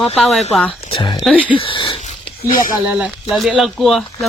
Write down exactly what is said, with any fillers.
ว่าป้าไวกว่าใช่เรียกอะไรเลยเราเรียกเรากลัว